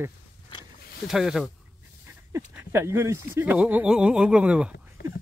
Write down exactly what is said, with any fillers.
저, 저, 저. 야, 이거는 씨발. 얼굴 한번 해봐.